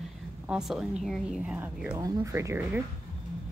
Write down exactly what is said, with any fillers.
Also in here you have your own refrigerator.